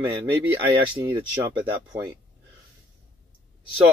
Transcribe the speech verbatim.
Man, maybe I actually need to jump at that point. So